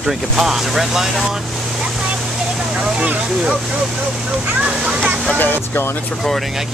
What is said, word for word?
Drinking pop. Is the red light on? Okay, it's going. It's recording. I can't